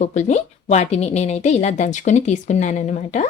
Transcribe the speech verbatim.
పప్పుల్ని వాటిని నేనైతే ఇలా దంచుకొని తీసుకున్నాను అనమాట.